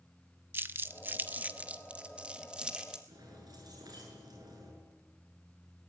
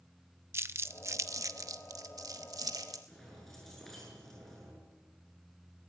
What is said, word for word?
(no speech)